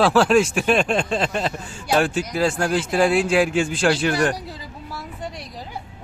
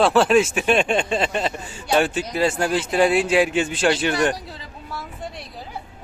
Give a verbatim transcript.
Var işte. Tabii Türk lirasına beş lira deyince herkes bir şaşırdı. Göre bu manzaraya göre